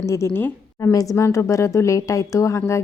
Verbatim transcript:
ಬಂದಿದ್ದೀನಿ. ನಮ್ಮ ಯಜಮಾನರು ಬರೋದು ಲೇಟ್ ಆಯಿತು, ಹಾಗಾಗಿ